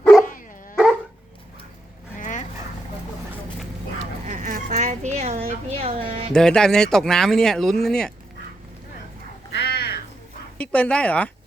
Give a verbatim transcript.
ได้เหรอนะอ่ะไปเที่ยวเลยเที่ยวเลยเดินได้ไม่ได้ตกน้ำไหมเนี่ยลุ้นนะเนี่ยอ้าวพลิกเป็นได้เหรอ